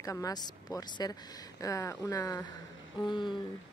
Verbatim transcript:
más por ser uh, una, un